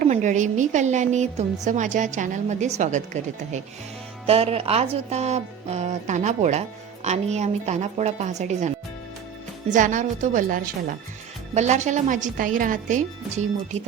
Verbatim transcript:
मंडळी, मी कल्याणी तुमचं माझ्या चॅनलमध्ये स्वागत करत आहे. तर आज होता तानापोळा आणि आम्ही तानापोळा पाहण्यासाठी जाणार जाणार होतो बल्लारशाला. बल्लारशाला माझी ताई राहते, जी मोठी